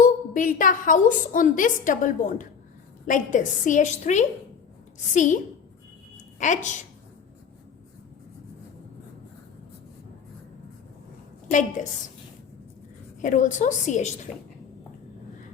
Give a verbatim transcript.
built a house on this double bond like this, C H three, C, H, like this. Here also C H three.